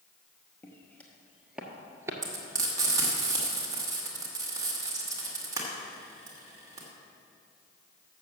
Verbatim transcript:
(no speech)